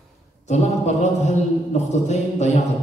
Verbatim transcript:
طلعت برات هالنقطتين ضيعت